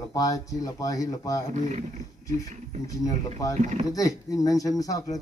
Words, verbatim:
lepai ti lepai hi lepai abi chief engineer lepai kan te in mention sa